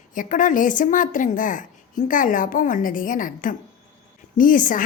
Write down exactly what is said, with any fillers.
ఎక్కడో లేసి మాత్రంగా ఇంకా లోపం ఉన్నది అని అర్థం. నీ సహ